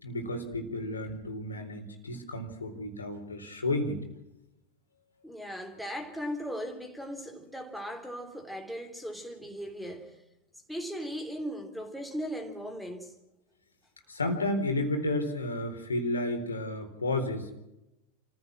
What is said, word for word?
because people learn to manage discomfort without uh, showing it. Yeah, that control becomes the part of adult social behavior, especially in professional environments. Sometimes elevators uh, feel like uh, pauses,